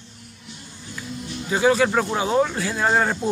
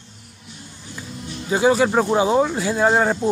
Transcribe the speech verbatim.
Yo creo que el Procurador General de la República